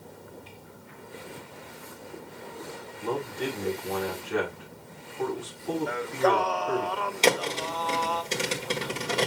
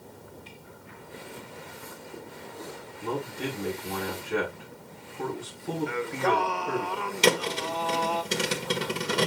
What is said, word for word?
Love did make one abject, for it was full of fear and courage.